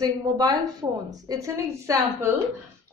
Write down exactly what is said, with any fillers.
Mobile phones. It's an example